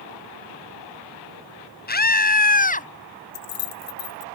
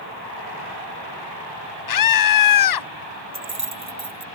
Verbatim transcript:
(no speech)